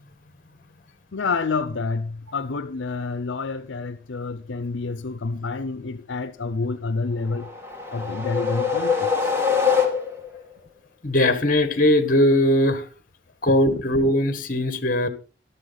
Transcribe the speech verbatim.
Yeah, I love that. A good uh, lawyer character can be uh, so compelling. It adds a whole other level of intelligence and ethics. Definitely, the courtroom scenes were